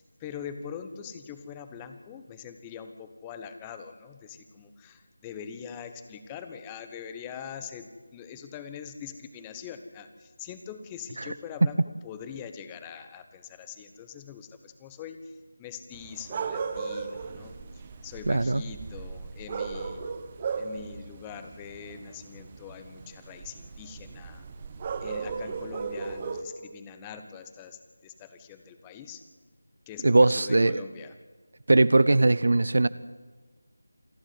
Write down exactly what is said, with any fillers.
Pero de pronto, si yo fuera blanco, me sentiría un poco halagado, ¿no? Decir como, debería explicarme, ah, debería ser, eso también es discriminación. Ah, siento que si yo fuera blanco podría llegar a, a pensar así, entonces me gusta, pues como soy mestizo, latino, ¿no? Soy Claro. bajito, en mi, en mi lugar de nacimiento hay mucha raíz indígena. Eh, acá en Colombia nos discriminan harto a estas- esta región del país, que es como el sur Vos, de eh, Colombia. pero ¿y por qué es la discriminación?